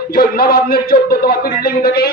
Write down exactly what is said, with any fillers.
নবান্নের চোদ্দতম বিল্ডিং থেকে